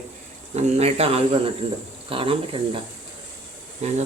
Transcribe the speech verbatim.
നന്നായിട്ട് ആവി വന്നിട്ടുണ്ട്. കാണാൻ പറ്റുന്നുണ്ടോ? ഞാൻ